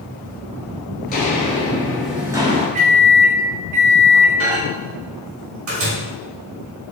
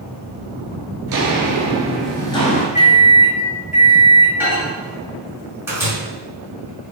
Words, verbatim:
(no speech)